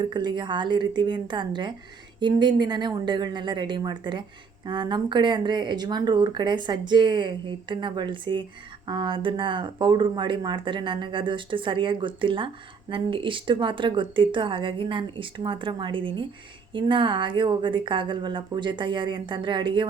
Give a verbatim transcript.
ಕಲ್ಲಿಗೆ ಹಾಲು ಇರಿತೀವಿ ಅಂತ ಅಂದರೆ ಹಿಂದಿನ ದಿನವೇ ಉಂಡೆಗಳನ್ನೆಲ್ಲ ರೆಡಿ ಮಾಡ್ತಾರೆ. ನಮ್ಮ ಕಡೆ ಅಂದರೆ ಯಜಮಾನ್ರು ಊರ ಕಡೆ ಸಜ್ಜೆ ಹಿಟ್ಟನ್ನು ಬಳಸಿ ಅದನ್ನು ಪೌಡ್ರ್ ಮಾಡಿ ಮಾಡ್ತಾರೆ. ನನಗೆ ಅದು ಅಷ್ಟು ಸರಿಯಾಗಿ ಗೊತ್ತಿಲ್ಲ, ನನಗೆ ಇಷ್ಟು ಮಾತ್ರ ಗೊತ್ತಿತ್ತು, ಹಾಗಾಗಿ ನಾನು ಇಷ್ಟು ಮಾತ್ರ ಮಾಡಿದ್ದೀನಿ. ಇನ್ನು ಹಾಗೆ ಹೋಗೋದಕ್ಕಾಗಲ್ವಲ್ಲ ಪೂಜೆ ತಯಾರಿ ಅಂತಂದರೆ ಅಡುಗೆ